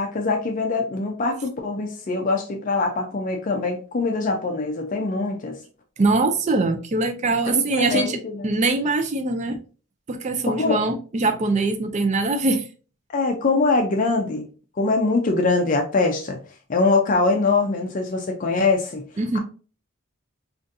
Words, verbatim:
Aqui vende no Parque do Povo em si, eu gosto de ir para lá para comer também comida japonesa, tem muitas. Nossa, que legal. Assim, a gente Diferente, né? nem imagina, né? Porque São Como, João, japonês, não tem nada a ver. é, como é grande, como é muito grande a festa, é um local enorme, eu não sei se você conhece. Uhum.